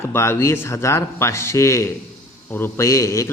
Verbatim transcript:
बावीस हजार पाचशे रुपये एक